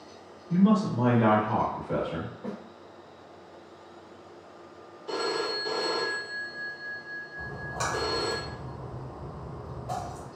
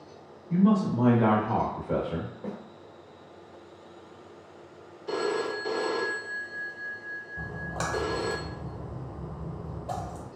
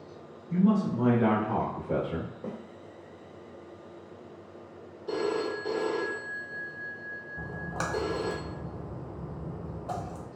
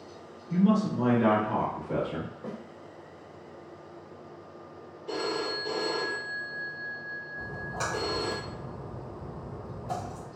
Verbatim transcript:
You mustn't mind our talk, Professor.